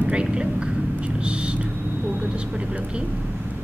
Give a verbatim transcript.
right click, just go to this particular key,